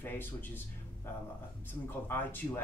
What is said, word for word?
face, which is um, something called I two